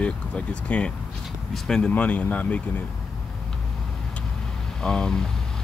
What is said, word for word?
Because I just can't be spending money and not making it. Um,